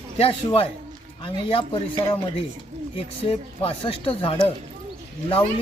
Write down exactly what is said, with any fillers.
त्याशिवाय आम्ही या परिसरामध्ये एकशे पासष्ट झाडं लावली